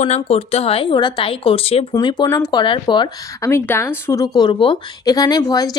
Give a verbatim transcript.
প্রণাম করতে হয়, ওরা তাই করছে। ভূমি প্রণাম করার পর আমি ডান্স শুরু করব। এখানে ভয়েস